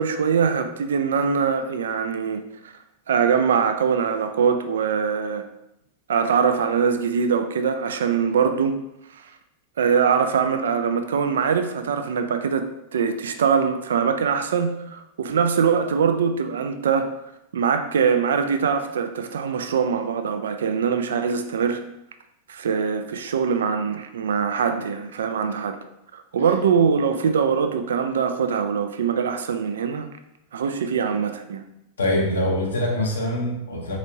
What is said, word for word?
شوية هبتدي إن أنا يعني أجمع أكون علاقات وأتعرف على ناس جديدة وكده عشان برضو آه، أعرف أعمل آه، لما تكون معارف هتعرف إنك بعد كده ت- تشتغل في أماكن أحسن. وفي نفس الوقت برضو تبقى أنت معاك معارف دي تعرف ت- تفتحوا مشروع مع بعض أو بعد كده، إن أنا مش عايز أستمر في في الشغل مع مع حد، يعني فاهم، عند حد. وبرضو لو في دورات والكلام ده أخدها، ولو في مجال أحسن من هنا أخش فيه عامة يعني. طيب لو قلت لك مثلا قلت لك